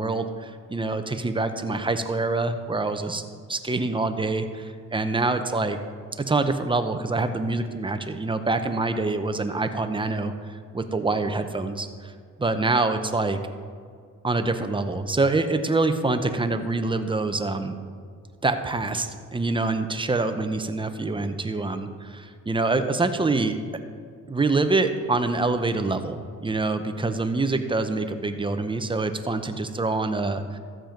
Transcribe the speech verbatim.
world. You know, it takes me back to my high school era where I was just skating all day. And now it's like, it's on a different level because I have the music to match it. You know, back in my day, it was an iPod Nano with the wired headphones. But now it's like on a different level. So it, it's really fun to kind of relive those, um, that past, and, you know, and to share that with my niece and nephew, and to, um, you know, essentially relive it on an elevated level, you know, because the music does make a big deal to me. So it's fun to just throw on a,